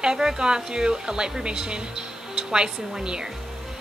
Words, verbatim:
Ever gone through a light formation twice in one year?